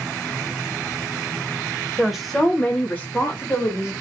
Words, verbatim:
There are so many responsibilities